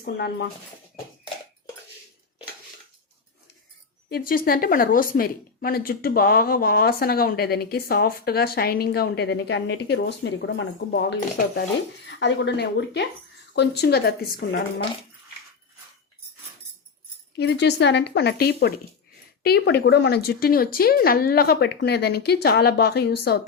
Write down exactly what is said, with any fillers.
తీసుకున్నాను మా. ఇది చూసిందంటే మన రోస్మెరీ, మన జుట్టు బాగా వాసనగా ఉండేదానికి, సాఫ్ట్గా షైనింగ్గా ఉండేదానికి అన్నిటికీ రోస్మెరీ కూడా మనకు బాగా యూస్ అవుతుంది. అది కూడా నేను ఊరికే కొంచెం కదా తీసుకున్నానమ్మా. ఇది చూసినారంటే మన టీ పొడి, టీ పొడి కూడా మన జుట్టుని వచ్చి నల్లగా పెట్టుకునేదానికి చాలా బాగా యూస్ అవుతుంది.